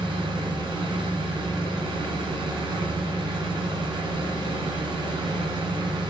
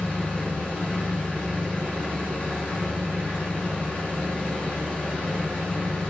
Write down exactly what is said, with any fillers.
(no speech)